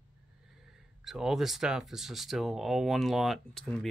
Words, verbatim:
So all this stuff is just still all one lot. It's going to be